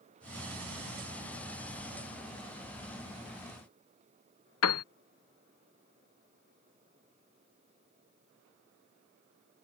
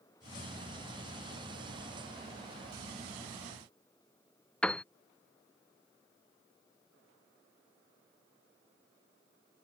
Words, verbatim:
(no speech)